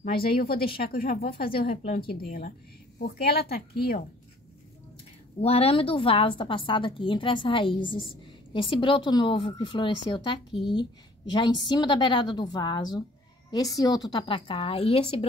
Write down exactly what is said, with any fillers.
Mas aí eu vou deixar que eu já vou fazer o replante dela. Porque ela tá aqui, ó. O arame do vaso tá passado aqui entre as raízes. Esse broto novo que floresceu tá aqui, já em cima da beirada do vaso. Esse outro tá pra cá. E esse broto